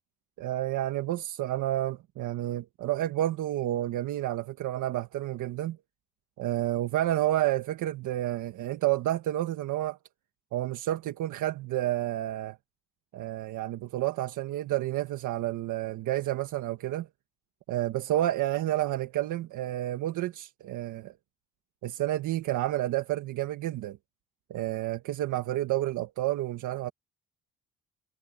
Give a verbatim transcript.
آه، يعني بص انا يعني رأيك برضو جميل على فكرة، وانا بحترمه جدا. آه، وفعلا هو فكرة، يعني انت وضحت نقطة ان هو هو مش شرط يكون خد آه، آه، يعني بطولات عشان يقدر ينافس على الجائزة مثلا او كده. آه، بس هو يعني احنا لو هنتكلم آه، مودريتش آه، السنة دي كان عامل اداء فردي جامد جدا. آه، كسب مع فريق دوري الابطال ومش عارف